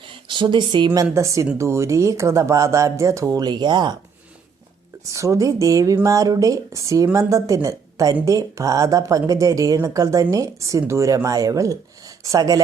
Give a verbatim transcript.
ശ്രുതി സീമന്ത സിന്ദൂരി കൃതപാദാബ്ജ ധൂളിക. ശ്രുതി ദേവിമാരുടെ സീമന്തത്തിന് തൻ്റെ പാദപങ്കജ രേണുക്കൾ തന്നെ സിന്ദൂരമായവൾ. സകല